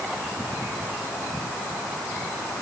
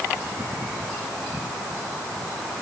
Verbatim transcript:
(no speech)